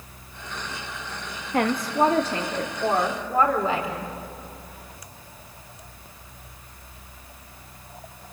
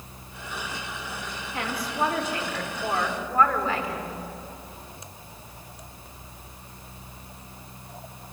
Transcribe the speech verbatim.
hence water tanker or water wagon.